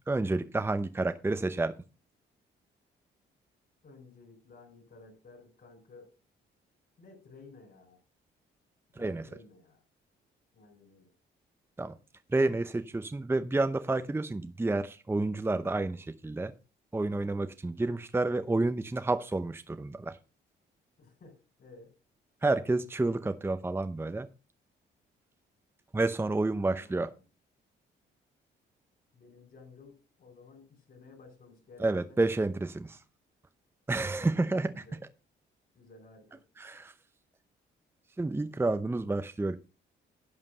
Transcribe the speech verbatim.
Öncelikle hangi karakteri seçerdin? Öncelikle hangi karakter kanka? Net Reyna ya. Reyna seç. Reyna ya. Aynen öyle. Tamam. Reyna'yı seçiyorsun ve bir anda fark ediyorsun ki diğer oyuncular da aynı şekilde oyun oynamak için girmişler ve oyunun içine hapsolmuş durumdalar. Evet. Herkes çığlık atıyor falan böyle. Ve sonra oyun başlıyor. Benim jungle o zaman işlemeye başlamış Evet, gerçekten. beş entresiniz. Güzel. Güzel harika. Şimdi ilk roundunuz başlıyor.